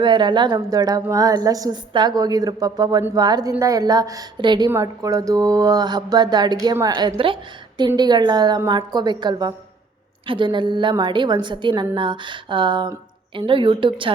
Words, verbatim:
ಬೇರೆಲ್ಲ ನಮ್ಮ ದೊಡ್ಡಮ್ಮ ಎಲ್ಲ ಸುಸ್ತಾಗಿ ಹೋಗಿದ್ರು ಪಾಪ. ಒಂದು ವಾರದಿಂದ ಎಲ್ಲ ರೆಡಿ ಮಾಡ್ಕೊಳ್ಳೋದು, ಹಬ್ಬದ ಅಡುಗೆ ಮಾ ಅಂದರೆ ತಿಂಡಿಗಳನ್ನ ಮಾಡ್ಕೋಬೇಕಲ್ವ, ಅದನ್ನೆಲ್ಲ ಮಾಡಿ ಒಂದು ಸತಿ ನನ್ನ ಏನೋ ಯೂಟ್ಯೂಬ್ ಚಾನಲ್